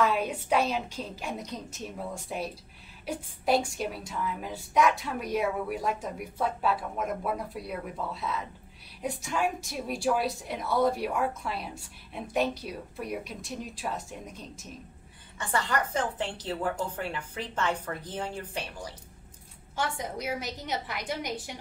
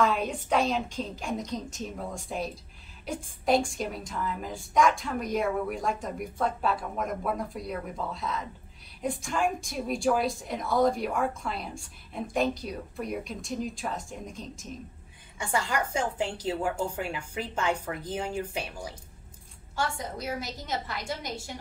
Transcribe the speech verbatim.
Hi, it's Diane Kink and the Kink Team Real Estate. It's Thanksgiving time, and it's that time of year where we like to reflect back on what a wonderful year we've all had. It's time to rejoice in all of you, our clients, and thank you for your continued trust in the Kink Team. As a heartfelt thank you, we're offering a free pie for you and your family. Also, we are making a pie donation